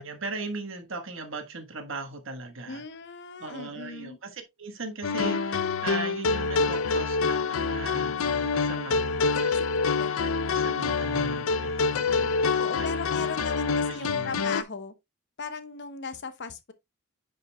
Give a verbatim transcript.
'Yan, pero I mean talking about yung trabaho talaga. Hmm, Oo, mm. yun. Kasi minsan kasi, ah, yun yung nagko-cause ng mga masamang salitang gawain. Oo, pero meron naman kasi yung trabaho, parang nung nasa fast food